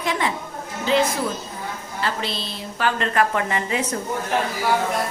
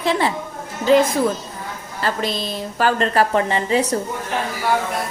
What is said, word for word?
છે ને ડ્રેસું આપણી પાવડર કાપડના ડ્રેસું